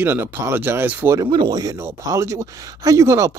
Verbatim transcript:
You don't apologize for them. We don't want to hear no apology. How you going to apologize?